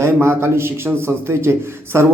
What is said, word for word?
माहाकाली शिक्षण संस्थेचे सर्व